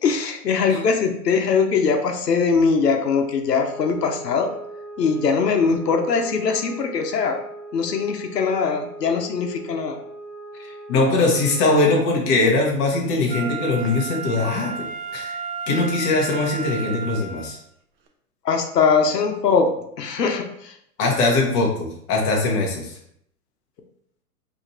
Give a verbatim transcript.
Es algo que acepté, es algo que ya pasé de mí, ya como que ya fue mi pasado y ya no me, me importa decirlo así porque, o sea, no significa nada, ya no significa nada. No, pero sí está bueno porque eras más inteligente que los niños de tu edad. ¿Qué no quisiera ser más inteligente que los demás? Hasta hace un poco. Hasta hace poco, hasta hace meses.